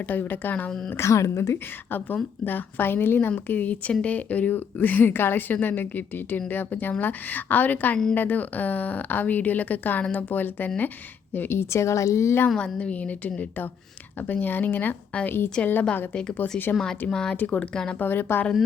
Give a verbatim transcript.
കേട്ടോ ഇവിടെ കാണാൻ കാണുന്നത്. അപ്പം ഇതാ ഫൈനലി നമുക്ക് ഈച്ചൻ്റെ ഒരു കളക്ഷൻ തന്നെ കിട്ടിയിട്ടുണ്ട്. അപ്പം നമ്മൾ ആ ഒരു കണ്ടത് ആ വീഡിയോയിലൊക്കെ കാണുന്ന പോലെ തന്നെ ഈച്ചകളെല്ലാം വന്ന് വീണിട്ടുണ്ട് കേട്ടോ. അപ്പം ഞാനിങ്ങനെ ഈച്ചയുള്ള ഭാഗത്തേക്ക് പൊസിഷൻ മാറ്റി മാറ്റി കൊടുക്കുകയാണ്. അപ്പോൾ അവർ പറന്ന്